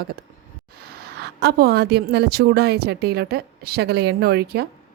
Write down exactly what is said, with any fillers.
അപ്പോൾ ആദ്യം നല്ല ചൂടായ ചട്ടിയിലോട്ട് ശകല എണ്ണ ഒഴിക്കുക.